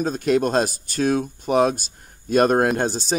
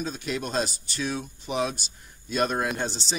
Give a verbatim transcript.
end of the cable has two plugs. The other end has a single.